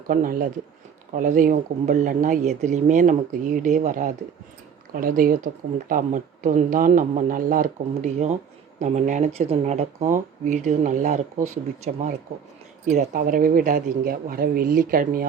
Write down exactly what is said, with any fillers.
நல்லது. குலதெய்வம் கும்பிடலன்னா எதுலேயுமே நமக்கு ஈடே வராது. குலதெய்வத்தை கும்பிட்டா மட்டும்தான் நம்ம நல்லா இருக்க முடியும். நம்ம நினச்சது நடக்கும், வீடு நல்லா இருக்கும், சுபிட்சமாக இருக்கும். இதை தவறவே விடாதீங்க. வர வெள்ளிக்கிழமையா